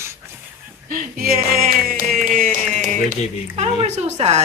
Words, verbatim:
Yay! Birthday baby. Oh, we're so sad.